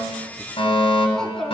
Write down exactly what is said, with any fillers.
Otra.